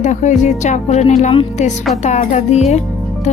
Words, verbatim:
দেখো এই যে চা করে নিলাম তেজপাতা আদা দিয়ে।